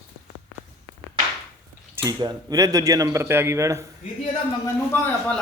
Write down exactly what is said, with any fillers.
ਠੀਕ ਆ ਵੀਰੇ ਦੂਜੇ ਨੰਬਰ ਤੇ ਆ ਗਈ ਵੈੜ ਇਹਦੀ ਇਹਦਾ ਮੰਗਣ ਨੂੰ ਭਾਵੇਂ ਆਪਾਂ